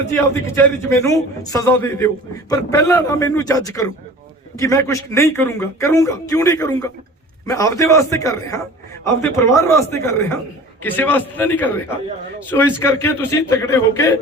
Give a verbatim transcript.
ਜੀ ਆਪਦੀ ਕਚਹਿਰੀ 'ਚ ਮੈਨੂੰ ਸਜ਼ਾ ਦੇ ਦਿਓ, ਪਰ ਪਹਿਲਾਂ ਨਾ ਮੈਨੂੰ ਜੱਜ ਕਰੋ ਕਿ ਮੈਂ ਕੁਝ ਨਹੀਂ ਕਰੂੰਗਾ। ਕਰੂੰਗਾ ਕਿਉਂ ਨਹੀਂ ਕਰੂੰਗਾ? ਮੈਂ ਆਪਦੇ ਵਾਸਤੇ ਕਰ ਰਿਹਾ, ਆਪਦੇ ਪਰਿਵਾਰ ਵਾਸਤੇ ਕਰ ਰਿਹਾ, ਕਿਸੇ ਵਾਸਤੇ ਤਾਂ ਨਹੀਂ ਕਰ ਰਿਹਾ। ਸੋ ਇਸ ਕਰਕੇ ਤੁਸੀਂ ਤਗੜੇ ਹੋ ਕੇ